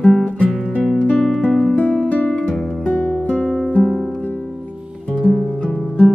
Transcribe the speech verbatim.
(no speech)